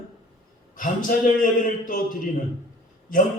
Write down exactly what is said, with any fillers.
감사절 예배를 또 드리는 영광